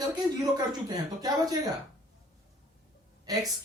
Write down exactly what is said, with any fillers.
करके जीरो कर चुके हैं, तो क्या बचेगा? x